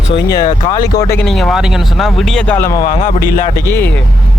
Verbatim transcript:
so இங்கே காளிக்கோட்டைக்கு நீங்கள் வாரீங்கன்னு சொன்னால் விடிய காலமாக வாங்க, அப்படி இல்லாட்டிக்கு